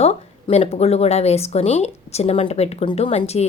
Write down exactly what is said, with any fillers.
మినపగుళ్ళు కూడా వేసుకొని చిన్న మంట పెట్టుకుంటూ మంచి